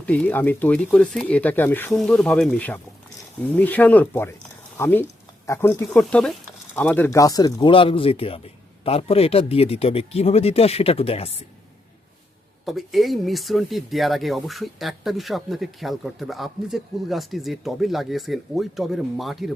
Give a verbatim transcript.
আমি তৈরি করেছি এটাকে আমি সুন্দরভাবে মিশাবো। মিশানোর পরে আমি এখন কি করতে হবে, আমাদের গাছের গোড়ার যেতে হবে, তারপরে এটা দিয়ে দিতে হবে। কিভাবে দিতে হয় সেটা একটু দেখাচ্ছি। তবে এই মিশ্রণটি দেওয়ার আগে অবশ্যই একটা বিষয় আপনাকে খেয়াল করতে হবে, আপনি যে কুল গাছটি যে টবে লাগিয়েছেন ওই টবের মাটির